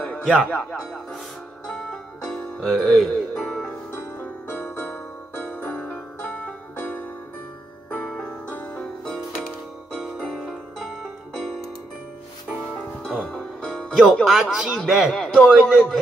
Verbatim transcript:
Yeah. Hey, hey. Yo, Archie man, tôi lên